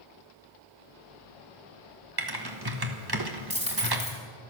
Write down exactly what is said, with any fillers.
(no speech)